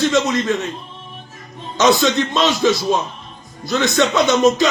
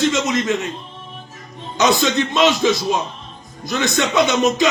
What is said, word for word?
Je vais vous libérer. En ce dimanche de joie, je ne sais pas dans mon cœur